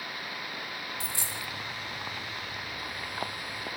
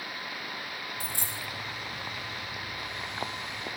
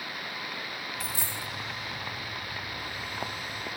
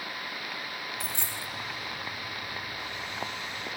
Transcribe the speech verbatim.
(no speech)